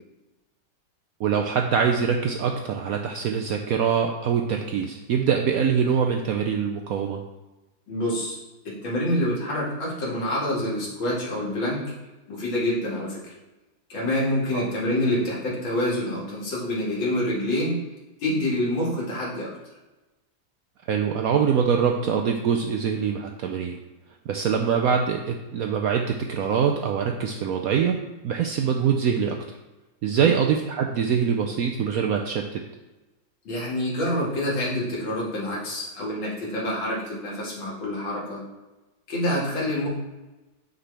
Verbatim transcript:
ولو حد عايز يركز أكتر على تحسين الذاكرة أو التركيز يبدأ بأنهي نوع من تمارين المقاومة؟ بُص، التمارين اللي بتحرك أكتر من عضلة زي الsquat أو البلانك مفيدة جدًا على فكرة. كمان ممكن آه. التمارين اللي بتحتاج توازن أو تنسيق بين الإيدين والرجلين تدي للمخ تحدي أكتر. حلو، أنا عمري ما جربت أضيف جزء ذهني مع التمرين، بس لما بعد لما بعدت التكرارات أو أركز في الوضعية بحس بمجهود ذهني أكتر. إزاي أضيف تحدي ذهني بسيط من غير ما أتشتت؟ يعني جرب كده تعد التكرارات بالعكس أو إنك تتابع حركة النفس مع كل حركة، كده هتخلي المخ